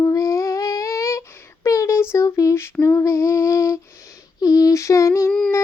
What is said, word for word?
ಬಿಡಿಸು ವಿಷ್ಣುವೇ ಈಶ ನಿನ್ನ